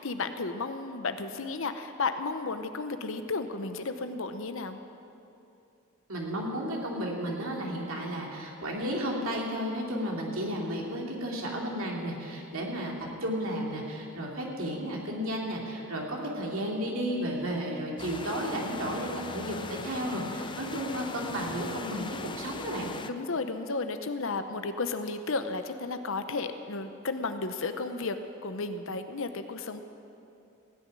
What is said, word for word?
Thì bạn thử mong bạn thử suy nghĩ nha, bạn mong muốn cái công việc lý tưởng của mình sẽ được phân bổ như thế nào? Mình mong muốn cái công việc mình á là hiện tại là quản lý homestay thôi, nói chung là mình chỉ làm việc với cái cơ sở bên này nè, để mà tập trung làm nè, rồi phát triển nè, kinh doanh nè, rồi có cái thời gian đi đi về về, rồi chiều tối rảnh rỗi để tập thể dục thể thao, rồi nói chung ơ, cân bằng giữa công việc với cuộc sống các bạn. Đúng rồi, đúng rồi. Nói chung là một cái cuộc sống lý tưởng là chắc chắn là có thể, ừ, cân bằng được giữa công việc của mình và cũng như là cái cuộc sống